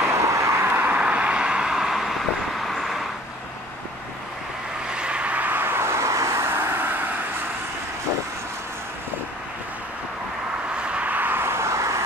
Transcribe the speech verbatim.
(no speech)